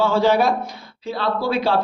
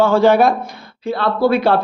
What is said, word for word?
हो जाएगा। फिर आपको भी काफ़ी